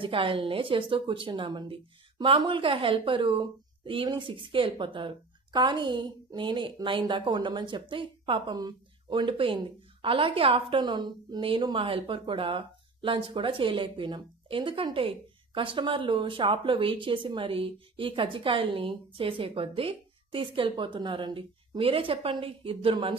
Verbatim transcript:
కజ్జికాయలనే చేస్తూ కూర్చున్నామండి. మామూలుగా helper evening సిక్స్కే వెళ్ళిపోతారు, కానీ నేనే నైన్ దాకా ఉండమని చెప్తే పాపం వండిపోయింది. అలాగే ఆఫ్టర్నూన్ నేను మా హెల్పర్ కూడా లంచ్ కూడా చేయలేకపోయినాం. ఎందుకంటే కస్టమర్లు షాప్లో వెయిట్ చేసి మరి ఈ కజ్జికాయల్ని చేసే కొద్దీ తీసుకెళ్ళిపోతున్నారండి. మీరే చెప్పండి, ఇద్దరు మనుషులు